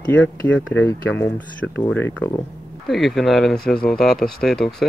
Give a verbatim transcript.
tiek, kiek reikia mums šitų reikalų. Taigi finalinis rezultatas štai toksai.